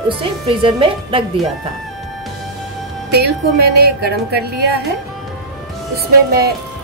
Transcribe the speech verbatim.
उसे फ्रीजर में रख दिया था। तेल को मैंने गरम कर लिया है, उसमें मैं